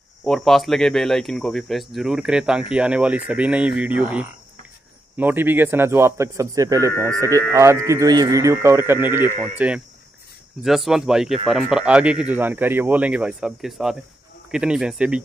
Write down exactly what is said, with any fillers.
और पास लगे bell icon को भी प्रेस जरूर करें ताकि आने वाली सभी नई वीडियो की नोटिफिकेशन है जो आप तक सबसे पहले पहुंच सके। आज की जो ये वीडियो कवर करने के लिए पहुंचे हैं जसवंत भाई के फार्म पर, आगे की जो जानकारी है वो लेंगे भाई साहब के साथ। कितनी भैंसें भी